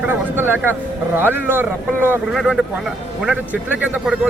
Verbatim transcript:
అక్కడ వస్తలేక రాళ్ళల్లో రప్పల్లో అక్కడ ఉన్నటువంటి పొల ఉన్నటువంటి చెట్ల కింద పడుకో